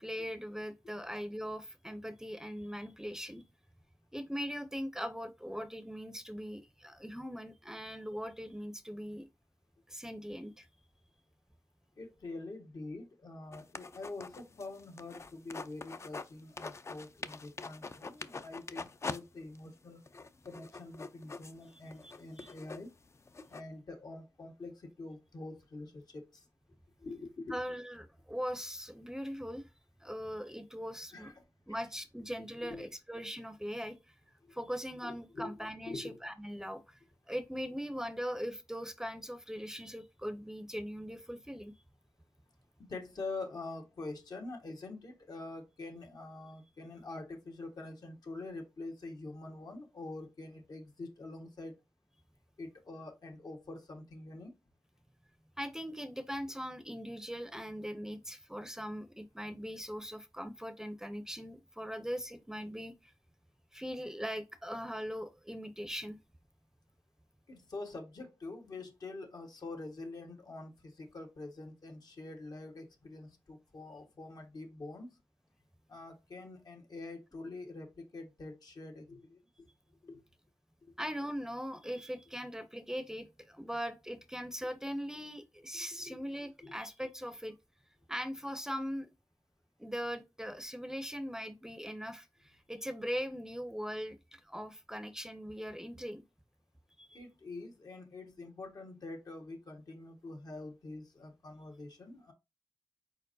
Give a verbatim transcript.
played with the idea of empathy and manipulation. It made you think about what it means to be uh, human and what it means to be sentient. It really did. Uh, I also found her to be very touching and spoke in different way. I did feel the emotional connection between human and, and A I and the um, complexity of those relationships. Her was beautiful. Uh, it was m- much gentler exploration of A I, focusing on companionship and love. It made me wonder if those kinds of relationship could be genuinely fulfilling. That's the uh, question, isn't it? Uh, can uh, can an artificial connection truly replace a human one, or can it exist alongside it uh, and offer something unique? I think it depends on individual and their needs. For some, it might be source of comfort and connection. For others, it might be feel like a hollow imitation. It's so subjective. We're still uh, so resilient on physical presence and shared lived experience to for, form a deep bonds. Uh, can an A I truly replicate that shared experience? I don't know if it can replicate it, but it can certainly simulate aspects of it. And for some, the, the simulation might be enough. It's a brave new world of connection we are entering. It is, and it's important that uh, we continue to have this uh, conversation.